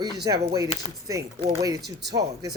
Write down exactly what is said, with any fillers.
Or you just have a way that you think or a way that you talk. There's